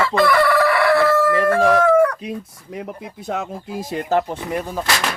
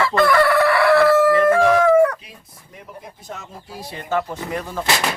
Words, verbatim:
Tapos, meron na quince, may mapipisa akong quince, tapos meron akong